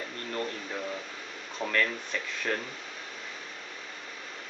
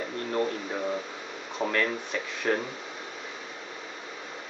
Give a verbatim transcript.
Let me know in the comment section.